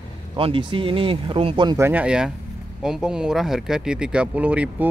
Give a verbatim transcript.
Kondisi ini rumpun banyak ya. Ompong murah, harga di tiga puluh ribu.